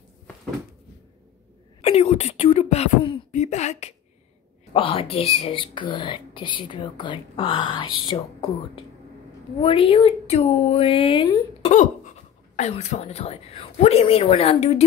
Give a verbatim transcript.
I need to go to the bathroom. Be back. Oh, this is good. This is real good. Ah, so good. What are you doing? Oh, I was found the toilet. What do you mean what I'm doing?